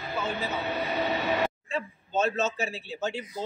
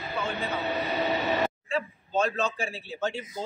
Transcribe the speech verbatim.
foul में count, मतलब ball block करने के लिए, बट इफ